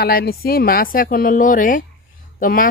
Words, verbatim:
ফালাই নিছি মাছ এখনো লড়ে তো মাছ